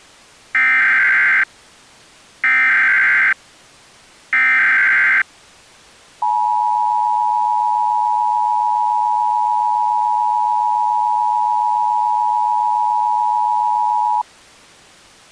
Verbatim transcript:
(no speech)